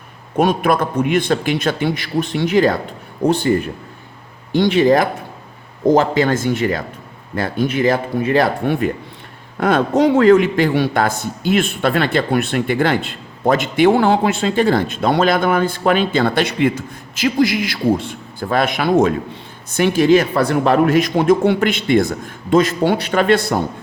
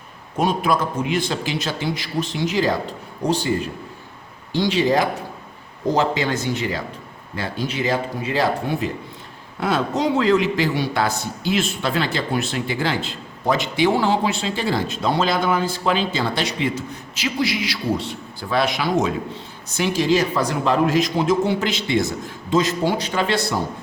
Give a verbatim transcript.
Quando troca por isso é porque a gente já tem um discurso indireto, ou seja, indireto ou apenas indireto, né? Indireto com direto, vamos ver. Ah, como eu lhe perguntasse isso, tá vendo aqui a conjunção integrante? Pode ter ou não a conjunção integrante. Dá uma olhada lá nesse quarentena, tá escrito tipos de discurso, você vai achar no olho. Sem querer, fazendo barulho, respondeu com presteza. Dois pontos, travessão.